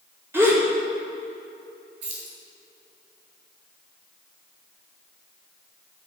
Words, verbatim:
(no speech)